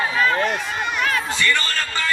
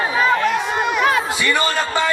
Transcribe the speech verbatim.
Sino nagbayad?